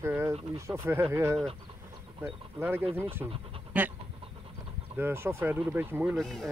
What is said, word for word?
Uh, die software, uh, nee, laat ik even niet zien. De software doet een beetje moeilijk.